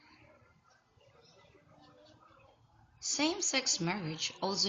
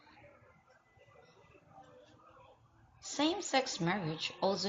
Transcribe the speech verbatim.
Same sex marriage also